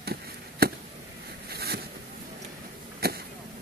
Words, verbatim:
(no speech)